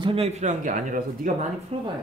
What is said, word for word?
설명이 필요한 게 아니라서 네가 많이 풀어봐야